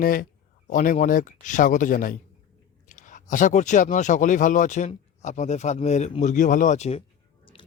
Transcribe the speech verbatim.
অনেক অনেক স্বাগত জানাই। আশা করছি আপনারা সকলেই ভালো আছেন, আপনাদের ফার্মের মুরগিও ভালো আছে।